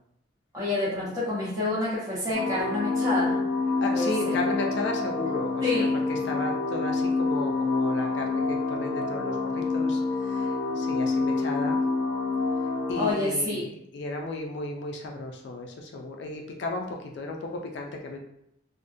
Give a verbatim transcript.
Oye, de pronto te comiste una que fuese de carne mechada. Ah, sí, Pues, carne mechada seguro, o sea, sí. porque estaba toda así como, como la carne que ponen dentro de los burritos, sí, así mechada. Oye, Y, sí. y era muy, muy, muy sabroso, eso seguro. Y picaba un poquito, era un poco picante que me